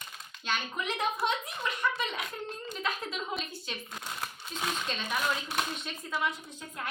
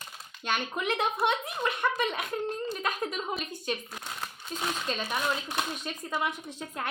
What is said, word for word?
يعني كل ده فاضي والحبه الاخرين اللي تحت دول هو اللي في الشيبسي. مفيش مشكله. تعالوا اوريكم شكل الشيبسي. طبعا شكل الشيبسي